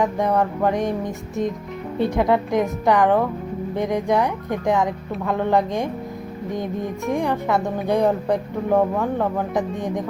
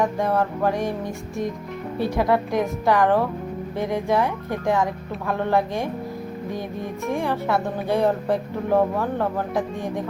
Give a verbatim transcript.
দেওয়ার পরে মিষ্টির পিঠাটার টেস্টটা আরও বেড়ে যায়, খেতে আর একটু ভালো লাগে। দিয়ে দিয়েছি আর স্বাদ অনুযায়ী অল্প একটু লবণ, লবণটা দিয়ে দেখুন